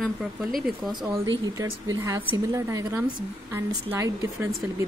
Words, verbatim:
properly because all the heaters will have similar diagrams and slight difference will be